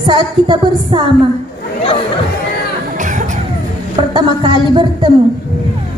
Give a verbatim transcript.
saat kita bersama pertama kali bertemu.